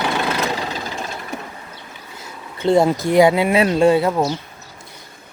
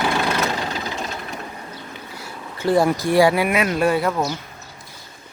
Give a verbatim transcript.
เครื่องเกียร์แน่นๆเลยครับผม